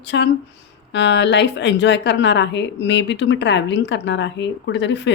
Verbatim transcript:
छान life enjoy करणार आहे. मे बी तुम्ही ट्रॅव्हलिंग करणार आहे, कुठेतरी फिर